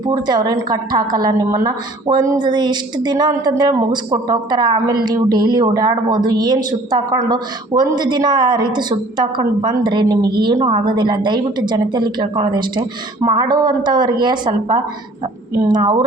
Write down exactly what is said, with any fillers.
ಪೂರ್ತಿ ಅವ್ರೇನು ಕಟ್ ಹಾಕಲ್ಲ ನಿಮ್ಮನ್ನು. ಒಂದು ಇಷ್ಟು ದಿನ ಅಂತಂದೇಳಿ ಮುಗಿಸ್ಕೊಟ್ಟು ಹೋಗ್ತಾರೆ. ಆಮೇಲೆ ನೀವು ಡೈಲಿ ಓಡಾಡ್ಬೋದು. ಏನು ಸುತ್ತಾಕೊಂಡು ಒಂದು ದಿನ ಆ ರೀತಿ ಸುತ್ತಾಕೊಂಡು ಬಂದರೆ ನಿಮಗೇನು ಆಗೋದಿಲ್ಲ. ದಯವಿಟ್ಟು ಜನತೆಯಲ್ಲಿ ಕೇಳ್ಕೊಳ್ಳೋದಷ್ಟೇ, ಮಾಡುವಂಥವ್ರಿಗೆ ಸ್ವಲ್ಪ ಅವ್ರ